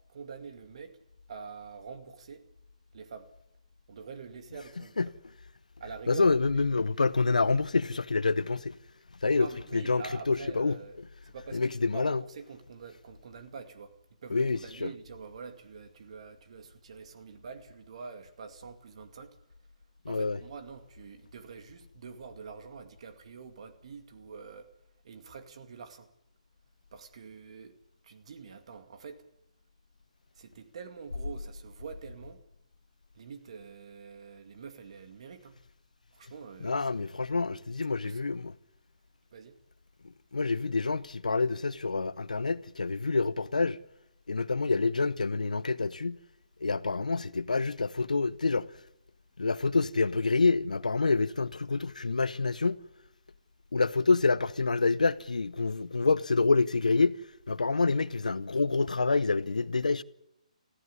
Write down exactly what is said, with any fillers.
condamner le mec à rembourser les femmes. On devrait le laisser avec son... à la rigueur. De toute façon, même, même, on peut pas le condamner à rembourser, je suis sûr qu'il a déjà dépensé. Ça y est, le truc, il est déjà en crypto, après, je sais pas où. Euh, c'est pas parce les mecs, c'est des malins. Rembourser qu'on te condamne, qu'on te condamne pas, tu vois. Ils peuvent oui, le condamner et lui dire, bah voilà, tu lui as, tu lui as, tu lui as soutiré cent mille balles, tu lui dois, je sais pas, cent plus vingt-cinq. En ouais, fait, ouais. Pour moi, non, tu, il devrait juste devoir de l'argent à DiCaprio ou Brad Pitt ou, euh, et une fraction du larcin. Parce que tu te dis, mais attends, en fait, c'était tellement gros, ça se voit tellement, limite, euh, les meufs, elles, elles méritent. Hein. Franchement. Euh, non, mais franchement, je te dis, moi j'ai vu. Moi, Vas-y. Moi j'ai vu des gens qui parlaient de ça sur euh, internet, qui avaient vu les reportages, et notamment il y a Legend qui a mené une enquête là-dessus, et apparemment, c'était pas juste la photo, tu sais, genre. La photo c'était un peu grillé, mais apparemment il y avait tout un truc autour, une machination où la photo c'est la partie marge d'iceberg qu'on qu'on voit parce que c'est drôle et que c'est grillé, mais apparemment les mecs ils faisaient un gros gros travail, ils avaient des dé détails sur